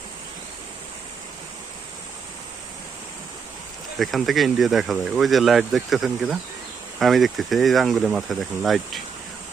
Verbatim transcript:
এখান থেকে ইন্ডিয়া দেখা যায়। ওই যে লাইট দেখতেছেন কিনা, আমি দেখতেছি এই যে আঙ্গুলের মাথায় দেখেন লাইট,